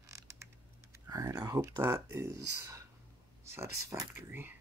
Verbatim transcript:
All right, I hope that is satisfactory.